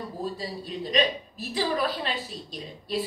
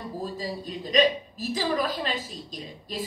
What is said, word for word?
모든 일들을 믿음으로 행할 수 있기를 예수